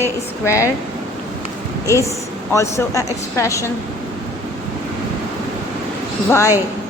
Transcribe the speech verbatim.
A square is also an expression. Y